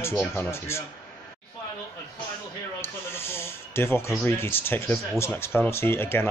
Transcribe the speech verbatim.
two on penalties. Divock Origi to take Liverpool's next penalty. Again,